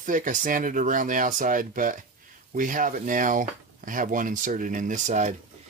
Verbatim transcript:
thick. I sanded it around the outside, but we have it now. I have one inserted in this side,